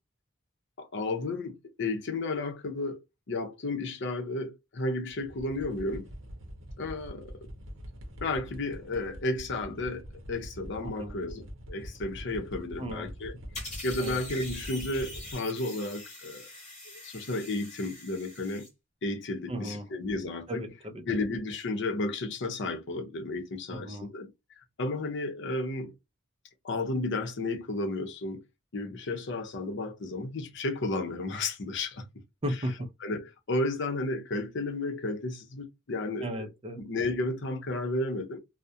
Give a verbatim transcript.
A aldığım eğitimle alakalı yaptığım işlerde herhangi bir şey kullanıyor muyum? Aaa, belki bir, eee, Excel'de ekstradan makro yazıp ekstra bir şey yapabilirim Hımm. belki. Ya da Evet. belki, hani, düşünce tarzı olarak, eee, sonuçta eğitim demek, hani, Hı eğitildik, hı. disiplinliyiz artık. Tabii, tabii, tabii. Belli bir düşünce bakış açısına sahip olabilirim eğitim Hı hı. sayesinde. Ama, hani, emm, aldığın bir derste neyi kullanıyorsun gibi bir şey sorarsan da baktığın zaman hiçbir şey kullanmıyorum aslında şu an. Hani, o yüzden, hani, kaliteli mi, kalitesiz mi, yani, Evet, evet. neye göre tam karar veremedim.